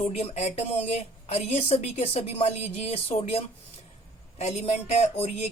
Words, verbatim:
sodium atom होंगे और ये सभी के सभी मान लीजिए सोडियम एलिमेंट है और ये